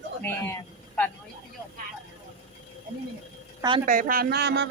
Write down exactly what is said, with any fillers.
แม่ปั่นผ่านไปผ่านมามา